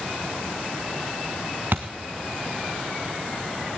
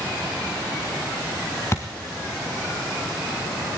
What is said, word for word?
(no speech)